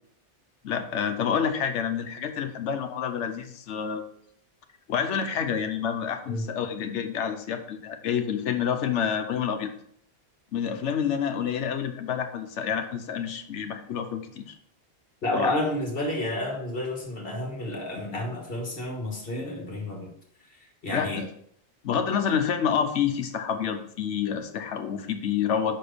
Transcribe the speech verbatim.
لا، آه، طب اقول لك حاجه، انا من الحاجات اللي بحبها لمحمود عبد العزيز، آه، وعايز اقول لك حاجه، يعني ما احمد مم. السقا جاي جاي- جاي على سياق ال- جاي في الفيلم اللي هو فيلم آه، ابراهيم الابيض، من الافلام اللي انا قليله قوي اللي بحبها لاحمد السقا، يعني احمد السقا مش مش بحب له افلام كتير. لا، هو انا بالنسبه لي يعني انا بالنسبه لي مثلا من اهم ال- من اهم افلام السينما المصريه ابراهيم الابيض لا، يعني. بغض النظر، الفيلم اه فيه فيه سلاح ابيض، فيه اسلحه، وفيه بيروج